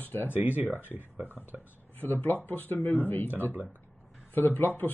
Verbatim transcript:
It's easier actually by context. For the blockbuster movie, no, they're not linked. For the blockbuster